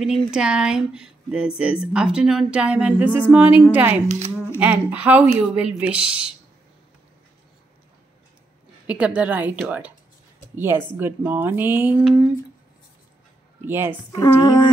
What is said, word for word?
evening time, this is afternoon time, and this is morning time. And how you will wish. Pick up the right word. Yes, good morning. Yes, good evening.